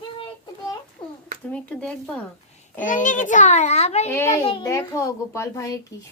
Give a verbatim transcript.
তুমি একটু দেখবা? এই দেখো গোপাল ভাইয়ের কি